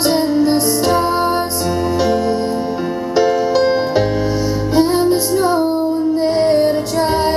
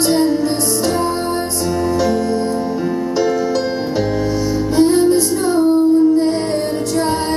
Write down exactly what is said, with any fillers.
and the stars are blue, and there's no one there to drive.